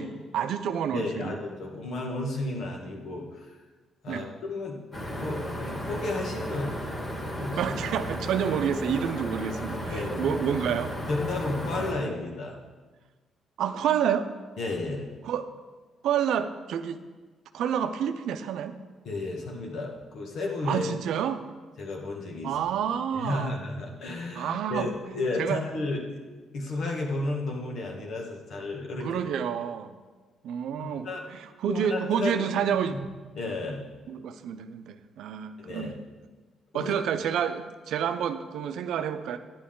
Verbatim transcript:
아주 조그만 원숭이. 네, 아주 조그만 원숭이는 아니고. 네. 아, 그러면 뭐 소개하시면 전혀 모르겠어요. 이름도 모르겠어요. 네. 뭐 뭔가요? 정답은 코알라입니다. 아 코알라요? 예. 예. 코, 코알라 저기 코알라가 필리핀에 사나요? 예, 예 삽니다. 그 세부에. 아 진짜요? 제가 본 적이 있어요. 아, 아 예, 예, 제가 잘 익숙하게 보는 동물이 아니라서 잘 어렵게. 그러게요. 음, 호주에 호주에도 사냐고 예. 물어봤으면 됐는데. 아, 네. 어떻게 할까요? 제가 제가 한번 그러면 생각을 해볼까요?